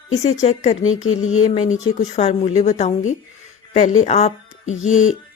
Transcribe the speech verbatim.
इसे चेक करने के लिए मैं नीचे कुछ फार्मूले बताऊंगी। पहले आप ये